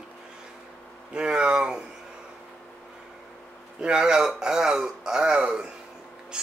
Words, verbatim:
You know, you know, I got, I got, I got